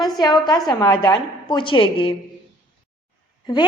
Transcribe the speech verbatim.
समस्याओं का समाधान पूछेगी। वे